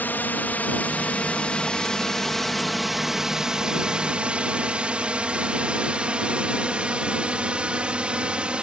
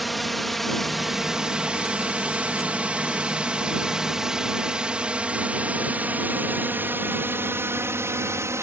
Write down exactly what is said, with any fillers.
(no speech)